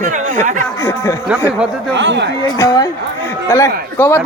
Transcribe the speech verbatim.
নাকি ভদ্রদেব বুঝি এই খাওয়াই তাহলে কবাত